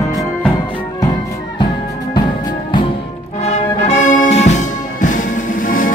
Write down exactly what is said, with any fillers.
(no speech)